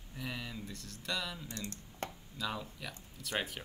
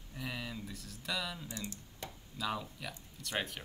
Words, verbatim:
and this is done, and now yeah, it's right here.